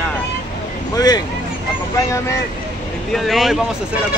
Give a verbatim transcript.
Muy bien, acompáñame. El día de hoy vamos a hacer acá